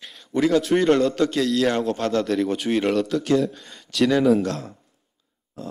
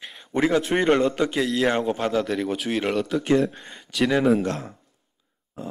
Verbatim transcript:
우리가 주일을 어떻게 이해하고 받아들이고 주일을 어떻게 지내는가,